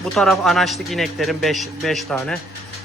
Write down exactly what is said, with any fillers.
Bu taraf anaçlık ineklerin beş tane.